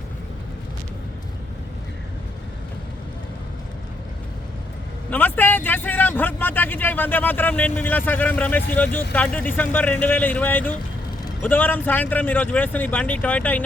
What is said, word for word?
నమస్తే, జై శ్రీరామ్, భారత్ మాతాకి జై, వందే మాతరం. నేను మీ విలాసాగరం రమేష్. ఈరోజు థర్డ్ డిసెంబర్ రెండు వేల ఇరవై ఐదు బుధవారం సాయంత్రం ఈరోజు వేస్తున్న ఈ బండి టొయోటా